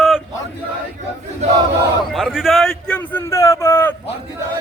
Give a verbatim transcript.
ഭാരതീയ ഐക്യം സിന്ദാബാദ്.